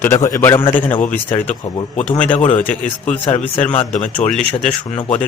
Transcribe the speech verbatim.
তো দেখো এবার আমরা দেখে নেব বিস্তারিত খবর। প্রথমে দেখো রয়েছে স্কুল সার্ভিসের মাধ্যমে চল্লিশ হাজার শূন্য পদের